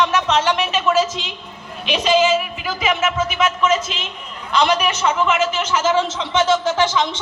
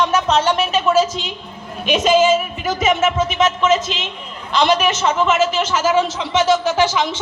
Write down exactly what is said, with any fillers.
আমরা পার্লামেন্টে করেছি, এসআইআর এর বিরুদ্ধে আমরা প্রতিবাদ করেছি। আমাদের সর্বভারতীয় সাধারণ সম্পাদক তথা সাংসদ